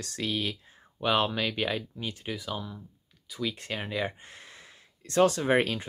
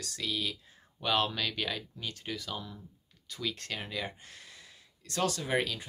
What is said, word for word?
see, well, maybe I need to do some tweaks here and there. It's also very interesting